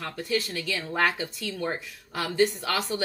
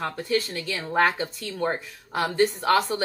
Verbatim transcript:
competition. Again, lack of teamwork. Um, this is also